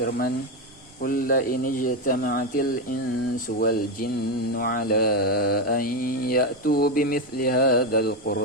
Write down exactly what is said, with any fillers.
firman, qul la in ijtama'atil insu wal jinnu ala an ya'tu bimithli hadzal qur'an